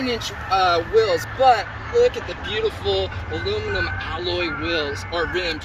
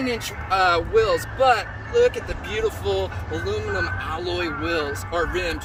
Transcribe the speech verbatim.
inch uh, wheels, but look at the beautiful aluminum alloy wheels or rims.